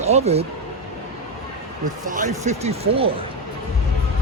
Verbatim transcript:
of it with five fifty-four.